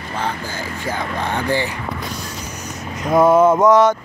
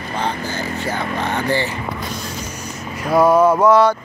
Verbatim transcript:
Vabbè, chiamate. Ciao.